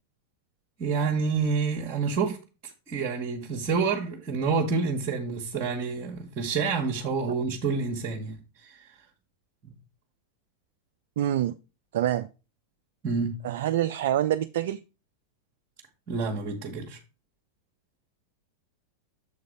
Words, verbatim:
يعني انا شفت يعني في الصور ان هو طول انسان، بس يعني في الشائع مش هو هو مش طول الانسان يعني. امم تمام. مم. هل الحيوان ده بيتاكل؟ لا، ما بيتاكلش.